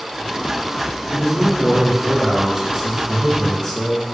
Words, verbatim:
Nel gruppo resterà senza conseguenze